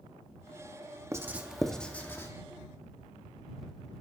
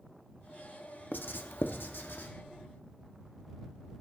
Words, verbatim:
(no speech)